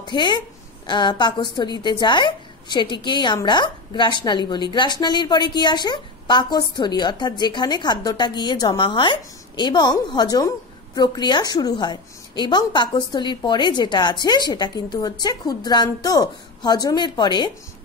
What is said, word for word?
পথে পাকস্থলীতে যায় সেটিকেই আমরা গ্রাসনালী বলি। গ্রাসনালীর পরে কি আসে? পাকস্থলী, অর্থাৎ যেখানে খাদ্যটা গিয়ে জমা হয় এবং হজম প্রক্রিয়া শুরু হয়। এবং পাকস্থলীর পরে যেটা আছে সেটা কিন্তু হচ্ছে ক্ষুদ্রান্ত। হজমের পরে